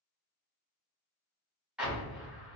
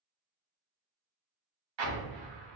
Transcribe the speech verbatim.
(no speech)